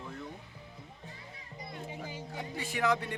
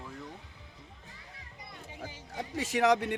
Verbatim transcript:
At, at least sinabi ni